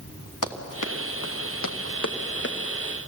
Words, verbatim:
(no speech)